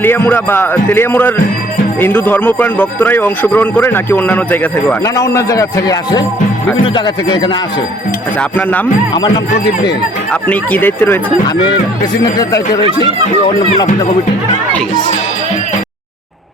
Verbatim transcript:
তেলিয়ামুড়া বা তেলিয়ামুড়ার হিন্দু ধর্মপ্রাণ ভক্তরাই অংশগ্রহণ করে নাকি অন্যান্য জায়গা থেকেও আসে? না না, অন্য জায়গা থেকে আসে, বিভিন্ন জায়গা থেকে এখানে আসে। আচ্ছা, আপনার নাম? আমার নাম প্রদীপ দে। আপনি কি দায়িত্বে রয়েছেন? আমি প্রেসিডেন্টের দায়িত্বে রয়েছি অন্নপূর্ণা পূজা কমিটি। ঠিক আছে।